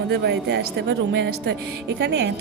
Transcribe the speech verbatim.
আমাদের বাড়িতে আসতে বা রুমে আসতে হয়। এখানে এত